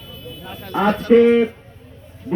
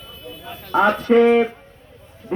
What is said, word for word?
আজকে